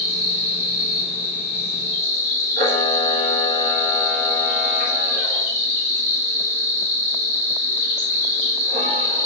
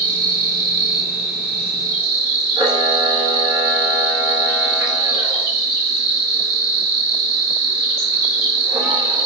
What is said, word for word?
(no speech)